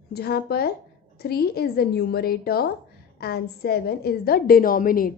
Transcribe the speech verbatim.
जहाँ पर three is the numerator and seven is the denominator.